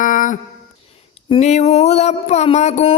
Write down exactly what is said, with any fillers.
నీవు తప్ప మాకు